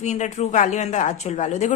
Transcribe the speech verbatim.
between the true value and the actual value. देखो